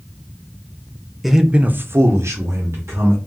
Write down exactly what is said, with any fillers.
It had been a foolish whim to come